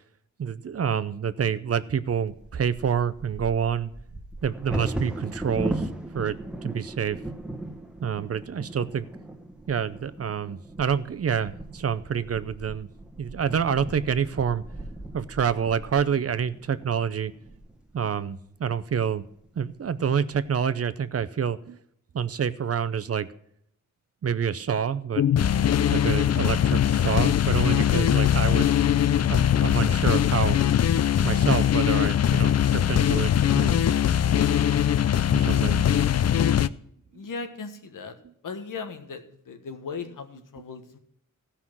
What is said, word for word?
th- um, that they let people pay for and go on. There, there must be controls for it to be safe. Um, but it, I still think, yeah, the, um, I don't, yeah. So I'm pretty good with them. I don't, I don't think any form of travel, like hardly any technology. Um, I don't feel I, the only technology I think I feel unsafe around is like maybe a saw, but like an electric saw, but only because like I would, I'm, I'm unsure of how myself whether I you know trip into it. Yeah, I can see that. But yeah, I mean, the, the, the way how you travel is